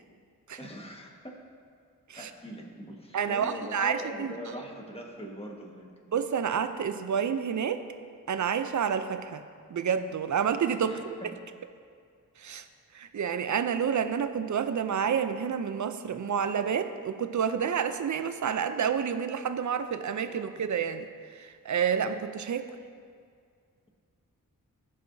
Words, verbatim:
انا واحده عايشه في الب- راح اتغفل برضه هناك. بص انا قعدت اسبوعين هناك، انا عايشه على الفاكهه بجد والله، عملت ديتوكس هناك. يعني انا لولا ان انا كنت واخده معايا من هنا من مصر معلبات، وكنت واخداها على اساس ان هي بس على قد اول يومين لحد ما اعرف الاماكن وكده يعني. آه لا ما كنتش هاكل.